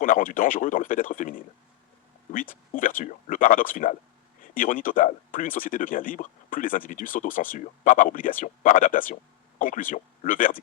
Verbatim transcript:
qu'on a rendu dangereux dans le fait d'être féminine. huit. Ouverture, le paradoxe final. Ironie totale, plus une société devient libre, plus les individus s'autocensurent, pas par obligation, par adaptation. Conclusion, le verdict.